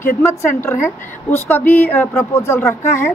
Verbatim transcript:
खिदमत सेंटर है, उसका भी प्रपोजल रखा है।